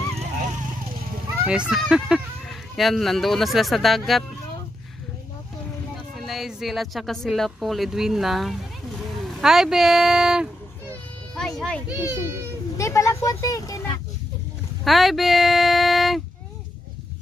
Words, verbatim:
Yes. Yan, nandoon na sila sa dagat. Sila Izil at saka sila Paul Edwina. Hi, be! Hi, hi. Hindi pala kwate. Hi, be!